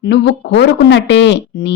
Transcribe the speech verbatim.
నువ్వు కోరుకున్నట్టే నీ